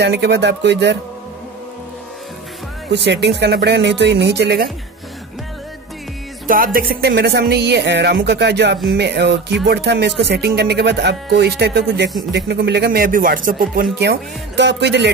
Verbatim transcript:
जाने के बाद आपको इधर कुछ सेटिंग्स करना पड़ेगा, नहीं तो ये नहीं चलेगा। तो आप देख सकते हैं मेरे सामने ये रामू का जो आप में कीबोर्ड था, मैं इसको सेटिंग करने के बाद आपको इस टाइप का कुछ देख, देखने को मिलेगा। मैं अभी व्हाट्सएप ओपन किया हूँ, तो आपको इधर